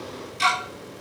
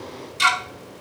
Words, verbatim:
(no speech)